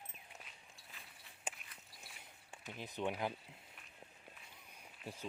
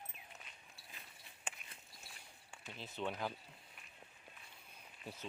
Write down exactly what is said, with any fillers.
นี่สวนครับเป็นสวน